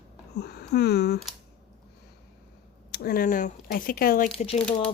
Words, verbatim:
Hmm. I don't know. I think I like the Jingle All